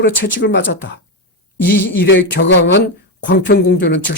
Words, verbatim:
채찍을 맞았다. 이 일에 격앙한 광평공주는 즉시